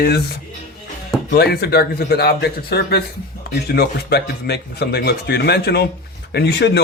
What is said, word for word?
is the lightness and darkness of an object at surface. You should know perspectives make something look three-dimensional, and you should know